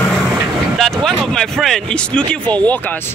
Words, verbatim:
that one of my friends is looking for workers